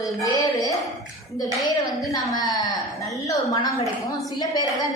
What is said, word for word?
வேர் இந்த வேரை வந்து நம்ம நல்ல ஒரு மனம் கிடைக்கும். சில பேருக்கு